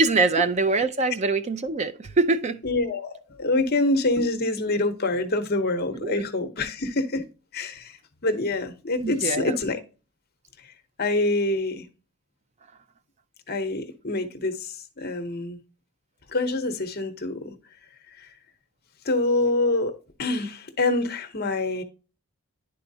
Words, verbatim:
business and the world sucks, but we can change it. Yeah, we can change this little part of the world, I hope. But yeah, it, it's Yeah, I it's hope. nice. I I make this um, conscious decision to to end my